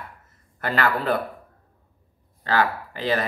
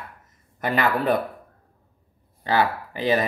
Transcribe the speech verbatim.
hình nào cũng được. Rồi bây giờ